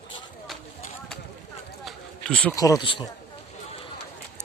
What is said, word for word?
Tüsü kara tüsü.